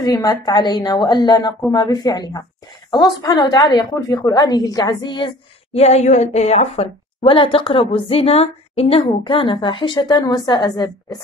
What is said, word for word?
حرمت علينا وألا نقوم بفعلها. الله سبحانه وتعالى يقول في قرآنه العزيز: يا أيها عفوا ولا تقربوا الزنا إنه كان فاحشة وساء